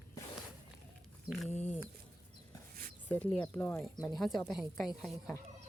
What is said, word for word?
นี่เสร็จเรียบร้อยวันนี้เขาจะเอาไปให้ไก่ไข่ค่ะ